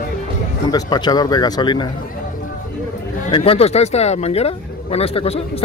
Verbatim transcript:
Un despachador de gasolina. ¿En cuánto está esta manguera? Bueno, esta cosa.